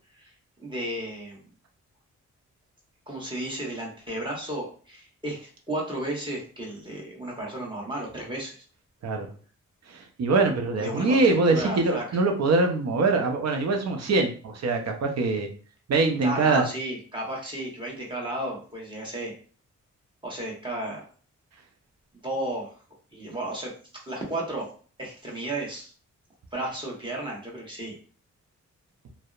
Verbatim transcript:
de, ¿cómo se dice?, del antebrazo es cuatro veces que el de una persona normal, o tres veces. Claro. Y bueno, pero de aquí vos decís que no, no lo podrán mover. Bueno, igual somos cien, o sea, capaz que veinte en cada. Sí, capaz sí, que veinte de cada lado, pues ya sé. O sea, de cada dos. Y bueno, o sea, las cuatro extremidades, brazo y pierna, yo creo que sí.